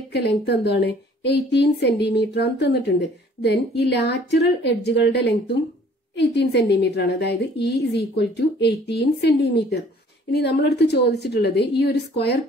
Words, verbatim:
Length എന്താണ് eighteen centimetre ആണ് തന്നിട്ടുണ്ട്. ദെൻ ഈ ലാറ്ററൽ എഡ്ജുകളുടെ ലെങ്ത്തും എയ്റ്റീൻ സെന്റിമീറ്റർ ആണ്. അതായത് E is equal to eighteen centimetre. ഇനി നമ്മളടുത്ത് ചോദിച്ചിട്ടുള്ളത് ഈ ഒരു സ്ക്വയർ